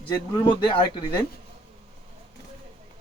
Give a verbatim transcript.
Z ব্লুর মধ্যে আরেকটা ডিজাইন,